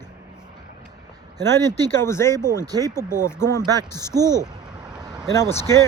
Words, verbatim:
And I didn't think I was able and capable of going back to school. And I was scared.